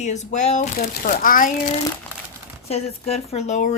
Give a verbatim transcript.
as well. Good for iron. It says it's good for lowering